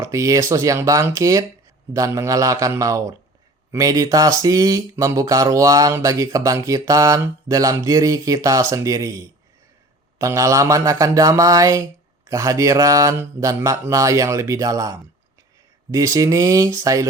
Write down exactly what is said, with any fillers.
seperti Yesus yang bangkit dan mengalahkan maut. Meditasi membuka ruang bagi kebangkitan dalam diri kita sendiri. Pengalaman akan damai, kehadiran, dan makna yang lebih dalam. Di sini saya